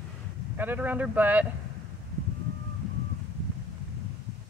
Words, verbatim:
Got it around her butt.